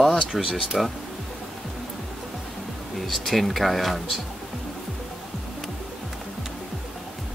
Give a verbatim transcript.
Last resistor is ten K ohms.